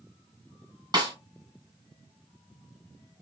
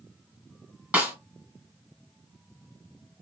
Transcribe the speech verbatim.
(no speech)